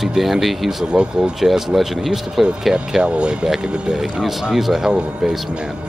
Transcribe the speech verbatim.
Dandy, he's a local jazz legend. He used to play with Cab Calloway back in the day. He's, oh, wow. he's a hell of a bass man.